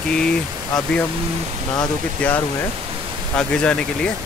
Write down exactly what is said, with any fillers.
कि अभी हम नहा धो के तैयार हुए हैं आगे जाने के लिए।